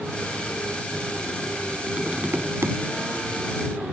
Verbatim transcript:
(no speech)